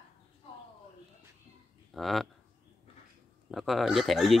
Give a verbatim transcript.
Đó. Nó có giới thiệu với